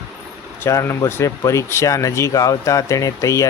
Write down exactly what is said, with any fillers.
ચાર નંબર છે પરીક્ષા નજીક આવતા તેણે તૈયારી